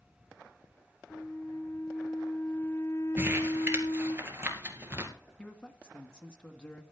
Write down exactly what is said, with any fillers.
He reflects and seems to observe